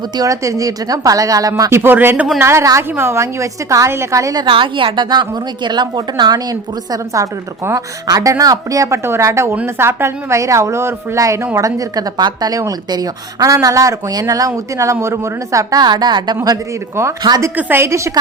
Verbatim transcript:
புத்தியோட தெரிஞ்சுக்கிட்டு இருக்கேன் பல காலமா. இப்போ ஒரு ரெண்டு மூணு நாளா ராகி மாவை வாங்கி வச்சுட்டு காலையில காலையில ராகி அடை தான் முருங்கைக்கீரைலாம் போட்டு நானும் என் புருஷரும் சாப்பிட்டுக்கிட்டு இருக்கோம். அடைனா அப்படியாப்பட்ட ஒரு அடை, ஒன்று சாப்பிட்டாலுமே வயிறு அவ்வளோ ஒரு ஃபுல்லாகிடும். உடஞ்சிருக்கிறத பார்த்தாலே உங்களுக்கு தெரியும். ஆனால் நல்லா இருக்கும். எண்ணெல்லாம் ஊற்றி நல்லா மொறு மொறுன்னு சாப்பிட்டா அடை அடை மாதிரி இருக்கும். அதுக்கு சைட் டிஷ்